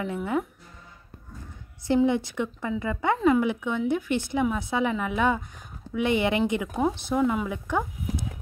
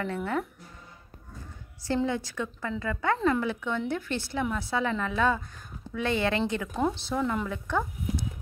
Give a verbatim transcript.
பண்ணுங்க. சிம்மில் வச்சு குக் பண்ணுறப்ப நம்மளுக்கு வந்து ஃபிஷ்ஷில் மசாலா நல்லா உள்ளே இறங்கியிருக்கும். ஸோ நம்மளுக்கு